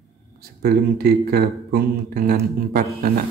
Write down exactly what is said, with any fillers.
sebelum digabung dengan empat anak